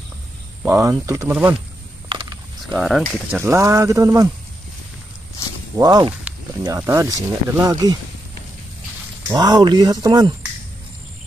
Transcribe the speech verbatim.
Mantul teman-teman. Sekarang kita cari lagi teman-teman. Wow, ternyata di sini ada lagi. Wow, lihat teman.